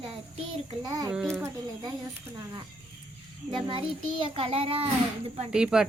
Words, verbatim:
இந்த டீ இருக்குல்ல டீ பாட்டில் தான் யூஸ் பண்ணுவாங்க. இந்த மாதிரி டீயை கலராக இது பண்ணி டீ பாட்டில்